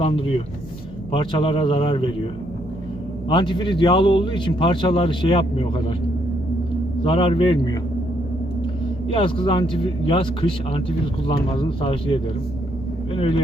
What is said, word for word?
andırıyor. Parçalara zarar veriyor. Antifriz yağlı olduğu için parçaları şey yapmıyor o kadar. Zarar vermiyor. Yaz kış antifriz, yaz kış antifriz kullanmanızı tavsiye ederim. Ben öyle